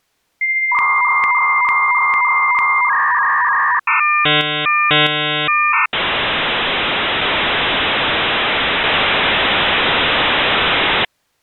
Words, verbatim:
(no speech)